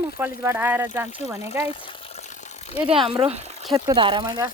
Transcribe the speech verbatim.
म कलेजबाट आएर जान्छु भने गाइस यदि हाम्रो खेतको धारा मैले